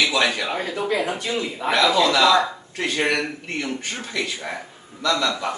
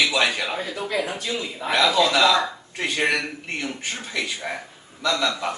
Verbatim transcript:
关系了，而且都变成经理了。然后呢，这些人利用支配权，慢慢把